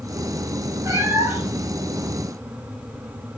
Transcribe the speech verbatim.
(no speech)